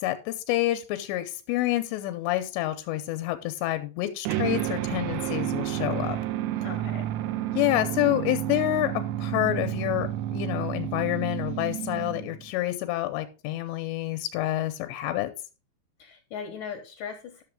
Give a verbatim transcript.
set the stage, but your experiences and lifestyle choices help decide which traits or tendencies will show up. Okay. Yeah, so is there a part of your, you know, environment or lifestyle that you're curious about, like family, stress, or habits? Yeah, you know, stress is